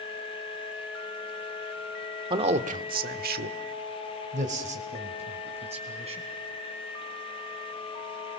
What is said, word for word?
On all accounts, I am sure. This is a phone call conspiration.